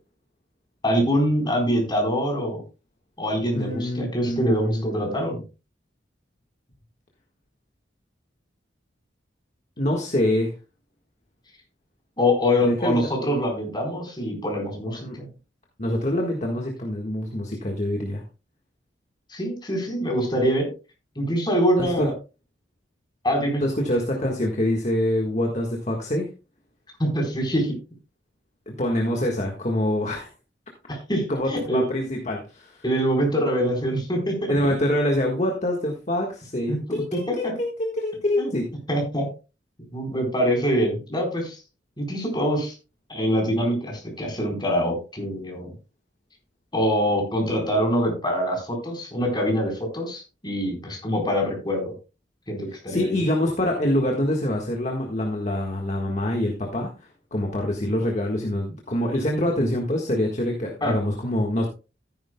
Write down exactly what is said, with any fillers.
¿Algún ambientador o, o alguien de Mm, música ¿crees que debemos contratarlo? No sé. O, o, Creo que o ahorita nosotros lo ambientamos y ponemos música? mm, nosotros lamentamos y ponemos música, yo diría. Sí, sí, sí, me gustaría ver. Incluso ¿Tú has, alguna... escu- Ah, tú has dime. escuchado esta canción que dice What does the fuck say? Sí. Ponemos esa como, como tema En principal. en el momento de revelación. En el momento de revelación, What does the fuck say? Ti, ti, ti, ti, ti, ti, ti, ti. Sí. Me parece bien. No, pues incluso podemos en las dinámicas de que hacer un karaoke o, o contratar uno de- para las fotos, una cabina de fotos y pues como para recuerdo. Siento que Sí, estaría y bien. digamos para el lugar donde se va a hacer la, ma- la, la, la mamá y el papá, como para recibir los regalos, sino como el centro de atención, pues sería chévere que Ah, hagamos como, no